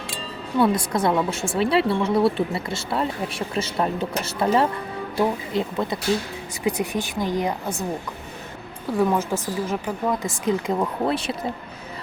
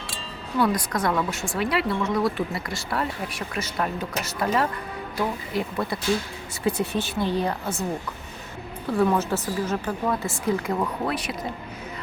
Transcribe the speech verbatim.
Ну, не сказала би, що звенять, але, можливо, тут не кришталь. Якщо кришталь до кришталя, то якби такий специфічний є звук. Тут ви можете собі вже придбати, скільки ви хочете.